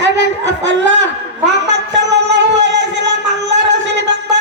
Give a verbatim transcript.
servant of Allah Muhammad sallallahu alaihi wasallam, Allah Rasul